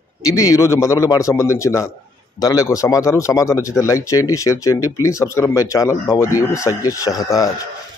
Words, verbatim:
ఇది ఈరోజు మదనపల్లి మాట సంబంధించిన ధరల యొక్క సమాచారం. సమాచారం నచ్చితే లైక్ చేయండి, షేర్ చేయండి. Please subscribe my channel భవదీయుడు Syed Shahtaj.